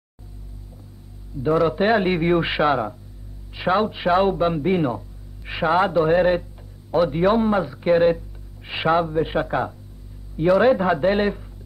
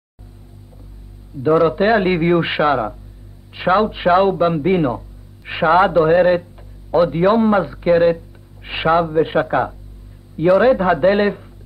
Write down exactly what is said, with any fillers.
דורוטאה ליביוש שרה, צ'או צ'או במבינו, שעה דוהרת, עוד יום מזכרת, שב ושקע. יורד הדלף,